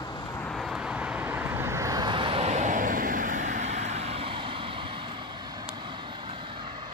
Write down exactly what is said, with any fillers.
(no speech)